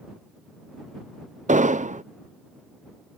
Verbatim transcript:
(no speech)